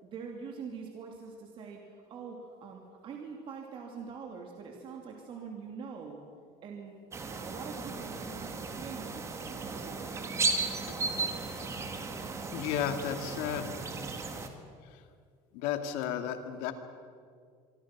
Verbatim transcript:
They're using these voices to say, oh, um, I need five thousand dollars, but it sounds like someone you know. And a lot of people... Yeah, that's, uh, that's, uh, that, that.